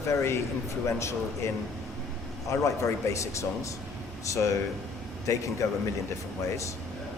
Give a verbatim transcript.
Very influential in, I write very basic songs, so they can go a million different ways.